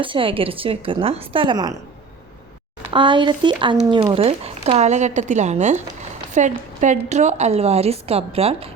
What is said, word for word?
ശേഖരിച്ചു വെക്കുന്ന സ്ഥലമാണ്. ആയിരത്തി അഞ്ഞൂറ് കാലഘട്ടത്തിലാണ് ഫെഡ് പെഡ്രോ അൽവാരിസ് കബ്രാൾ